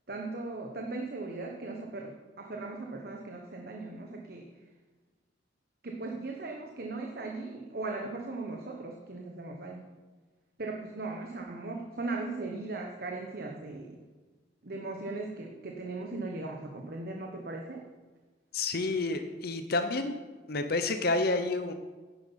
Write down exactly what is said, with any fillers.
tanto, tanta inseguridad que nos afer- aferramos a personas que nos hacen daño, ¿no? O sea, que, que pues bien sabemos que no es allí, o a lo mejor somos nosotros quienes hacemos daño. Pero pues no, no es amor. Son a veces heridas, carencias de, de emociones que, que tenemos y no llegamos a comprender, ¿no te parece? Sí, y también me parece que hay ahí un,